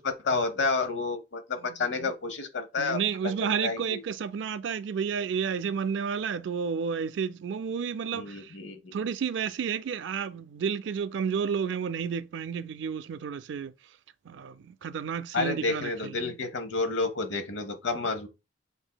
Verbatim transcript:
पत्ता होता है और वो मतलब बचाने का कोशिश करता है और नहीं, पता उसमें हर चलता एक है को एक कि सपना आता है कि भैया ये ऐसे मरने वाला है, तो वो वो ऐसे मूवी मतलब हम्म हम्म थोड़ी सी वैसी है कि आप दिल के जो कमजोर लोग हैं वो नहीं देख पाएंगे, क्योंकि वो उसमें थोड़े से अ, खतरनाक अरे सीन दिखा देखने दो, रखे दिल हैं। के कमजोर लोग को देखने दो, कब मज-